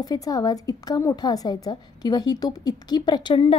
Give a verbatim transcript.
तोफेचा आवाज इतका मोठा असायचा किंवा ही तोफ इतकी प्रचंड